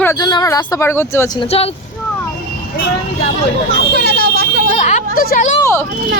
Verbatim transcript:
করার জন্য আমরা রাস্তা পার করতে পারছি না। চল এবার আমি যাবো। আপ তো চলো।